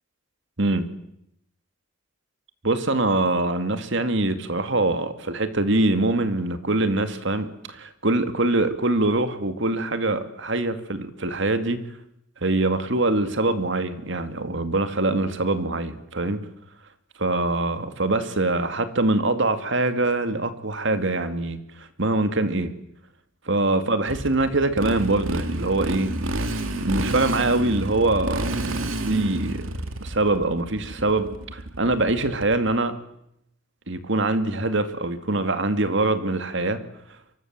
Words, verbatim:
امم بص انا عن نفسي يعني بصراحه في الحته دي مؤمن ان كل الناس فاهم. كل كل كل روح وكل حاجه حيه في ال- في الحياه دي هي مخلوقه لسبب معين يعني، او ربنا خلقنا لسبب معين فاهم. ف... فبس حتى من اضعف حاجه لاقوى حاجه يعني مهما كان ايه. ف... فبحس ان انا كده كمان برضه يعني اللي هو ايه، مش فارق معايا قوي اللي هو في سبب او مفيش سبب. انا بعيش الحياة ان انا يكون عندي هدف او يكون غ- عندي غرض من الحياة.